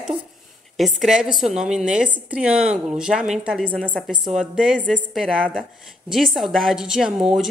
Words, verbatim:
Escreve o seu nome nesse triângulo, já mentalizando essa pessoa desesperada de saudade, de amor, de